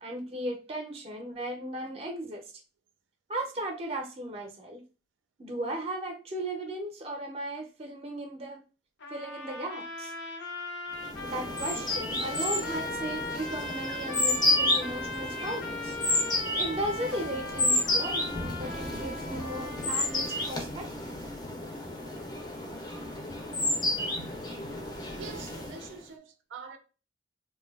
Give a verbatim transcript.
and create tension where none exists. I started asking myself, do I have actual evidence or am I filming in the filling in the gaps? That question alone had saved me from many unnecessary emotional struggles. It doesn't erase individuality, but it gives me more balanced perspective. Yes, relationships are